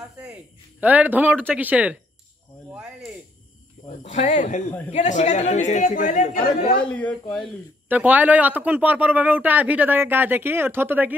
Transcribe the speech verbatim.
এর ধোঁয়া উঠছে কিসের? তো কয়েল ওই অতক্ষণ পর পর ভাবে উঠে ভিডিও দেখে গায়ে দেখি থতো দেখি